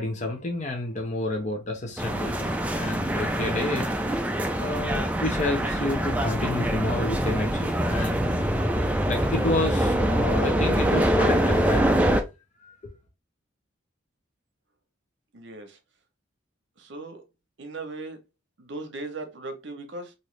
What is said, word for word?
doing something and more about assisted and day, which helps you to continue towards the next one. Like it was, I think it was effective. Yes. So, in a way, those days are productive because